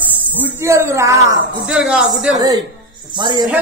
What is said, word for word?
గుడ్డేలురా గుడ్డేలుగా గుడ్డేలు మరి